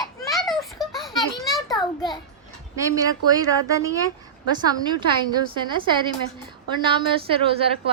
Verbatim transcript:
मैं उसको सहरी में उठाऊंगा। नहीं मेरा कोई इरादा नहीं है, बस हम नहीं उठाएंगे उसे ना सहरी में, और ना मैं उससे रोज़ा रखवा